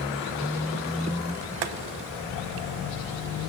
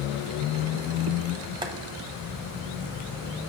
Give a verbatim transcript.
(no speech)